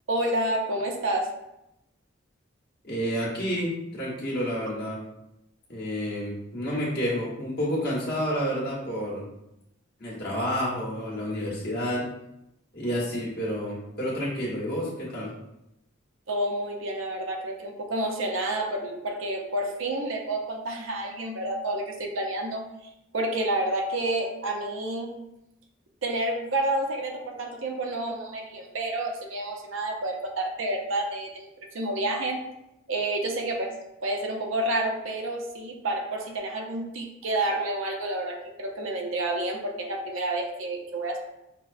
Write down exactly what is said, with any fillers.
Hola, ¿cómo estás? Eh, aquí, tranquilo, la verdad. Eh, no me quejo. Un poco cansado, la verdad, por el trabajo, la universidad y así, pero, pero tranquilo. ¿Y vos qué tal? Todo muy bien, la verdad. Creo que un poco emocionada por- porque por fin le puedo contar a alguien, ¿verdad? Todo lo que estoy planeando. Porque la verdad que a mí tener guardado un secreto por tanto tiempo no, no me bien, pero estoy bien emocionada de poder contarte, ¿verdad? De, de mi próximo viaje. Eh, yo sé que pues puede ser un poco raro, pero sí, para, por si tenés algún tip que darme o algo, la verdad que creo que me vendría bien porque es la primera vez que, que voy a hacer.